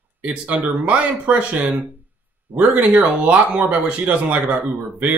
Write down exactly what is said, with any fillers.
It's under my impression we're going to hear a lot more about what she doesn't like about Uber. Very